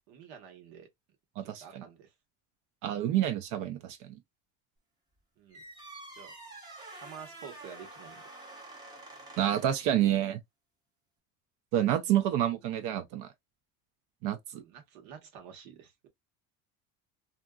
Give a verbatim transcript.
海がないんで、まあ、ちょっとあ確かに。かんです。あ、海内のシャバいな、確かに。うん。じゃあ、サマースポーツができないんで。ああ、確かにね。夏のこと何も考えてなかったな。夏。夏、夏楽しいです。